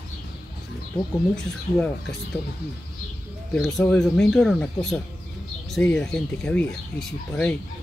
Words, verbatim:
Poco, mucho se jugaba, casi todos los días. Pero los sábados y domingos era una cosa seria la gente que había. Y si por ahí